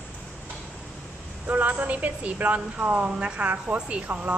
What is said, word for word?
ตัวล้อตัวนี้เป็นสีบลอนด์ทองนะคะโค้ดสีของล้อ